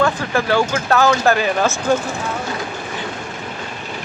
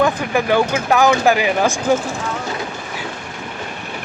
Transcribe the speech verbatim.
ఉంటుంది, నవ్వుకుంటా ఉంటారు కదా అసలు.